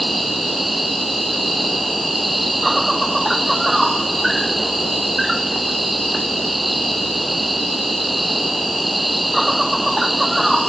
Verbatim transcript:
(no speech)